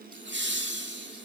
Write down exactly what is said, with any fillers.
(no speech)